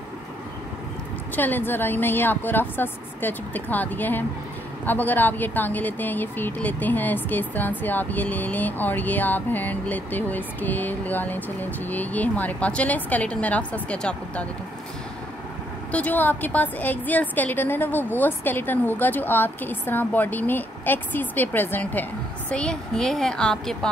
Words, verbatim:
चलें ज़रा मैं ये आपको रफ सा स्केच दिखा दिया है। अब अगर आप ये टांगे लेते हैं, ये फीट लेते हैं इसके, इस तरह से आप ये ले लें और ये आप हैंड लेते हो इसके लगा लें। चलें जी ये ये हमारे पास, चलें स्केलेटन में रफ सा स्केच आपको बता देती हूँ। तो जो आपके पास एक्सियल स्केलेटन है ना, वो वो स्केलेटन होगा जो आपके इस तरह बॉडी में एक्सिस पे प्रेजेंट है। सही है, ये है आपके पास